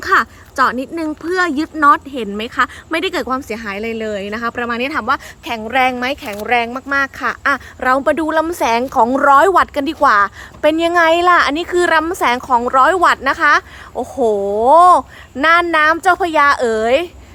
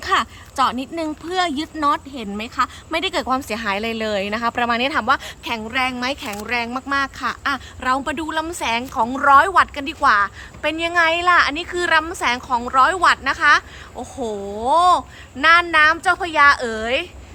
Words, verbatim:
ค่ะเจาะนิดนึงเพื่อยึดน็อตเห็นไหมคะไม่ได้เกิดความเสียหายเลยเลยนะคะประมาณนี้ถามว่าแข็งแรงไหมแข็งแรงมากๆค่ะอ่ะเรามาดูลำแสงของร้อยวัตต์กันดีกว่าเป็นยังไงล่ะอันนี้คือลำแสงของร้อยวัตต์นะคะโอ้โหน่านน้ำเจ้าพระยาเอ๋ย